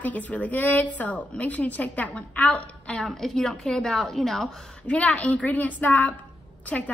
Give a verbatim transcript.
I think it's really good, so make sure you check that one out. Um, if you don't care about, you know, if you're not an ingredient snob, check that